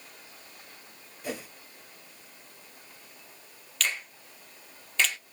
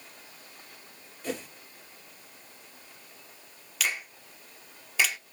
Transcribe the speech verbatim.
(no speech)